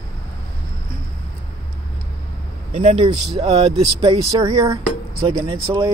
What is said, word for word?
And then there's uh, this spacer here. It's like an insulator.